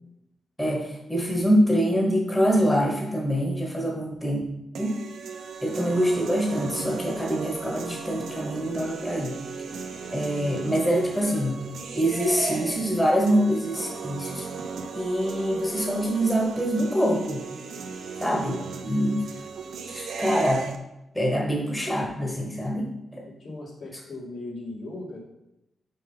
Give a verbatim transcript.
É, eu fiz um treino de cross life também, já faz algum tempo. Eu também gostei bastante, só que a academia ficava distante pra mim, não dava pra ir. É, mas era tipo assim, exercícios, vários exercícios, e você só utilizava o peso do corpo, sabe? E, cara, era bem puxado, assim, sabe? Tinha um aspecto meio de yoga,